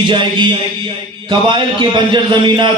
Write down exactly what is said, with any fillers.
जाएगी। कबाइल की बंजर जमीनात